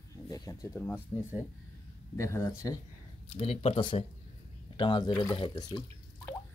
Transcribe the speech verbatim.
দেখেন চিতল মাছ নিচে দেখা যাচ্ছে ঝিলিক পড়তেছে, একটা মাছ ধরে দেখাইতেছি।